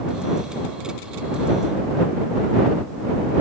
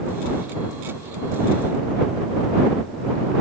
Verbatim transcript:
(no speech)